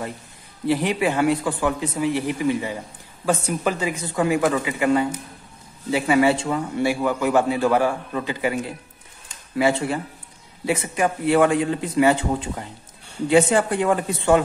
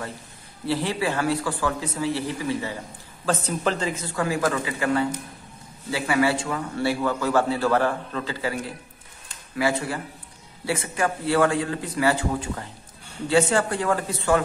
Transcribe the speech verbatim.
भाई यहीं पे हमें इसको सॉल्व के समय यहीं पे मिल जाएगा। बस सिंपल तरीके से इसको हमें एक बार रोटेट करना है, देखना मैच हुआ नहीं हुआ कोई बात नहीं, दोबारा रोटेट करेंगे। मैच हो गया, देख सकते हैं आप ये वाला ये वाला पीस मैच हो चुका है। जैसे आपका ये वाला पीस सॉल्व